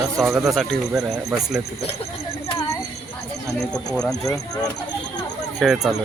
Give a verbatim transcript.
स्वागतासाठी उभे राहा बसले तिथे आणि तो पोरांचं खेळ चालू आहे.